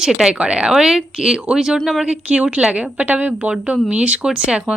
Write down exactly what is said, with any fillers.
সেটাই করে। আমার ওই জন্য আমাকে কিউট লাগে, বাট আমি বড্ড মিস করছি এখন